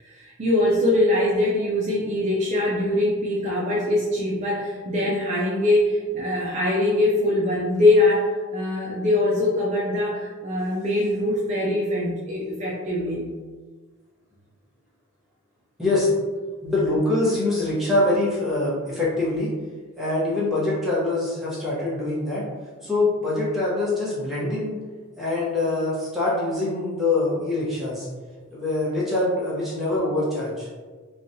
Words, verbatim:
You also realize that using e-rickshaw during peak hours is cheaper than hiring a uh, hiring a full one. They are uh, they also cover the uh, main routes very effect- effectively. Yes, the locals use rickshaw very uh, effectively, and even budget travelers have started doing that. So budget travelers just blend in and uh, start using the e-rickshaws, wh- which are uh, which never overcharge.